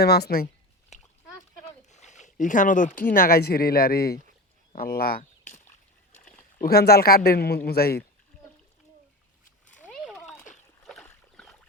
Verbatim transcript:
মাছ নাই এখানে তো কি নাগাই ছেড়ে রে আল্লাহ ওখান জাল কাট দেন মুজাহিদ